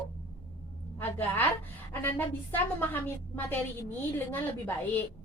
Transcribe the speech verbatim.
agar Ananda bisa memahami materi ini dengan lebih baik.